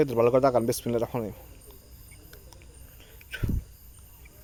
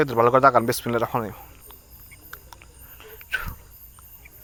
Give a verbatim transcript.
ভালো করে তাকান। বিসমিল্লাহির রহমানির রহিম।